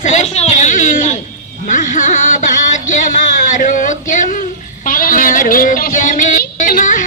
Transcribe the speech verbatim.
మహాభాగ్యం ఆరోగ్యం ఆరోగ్యమే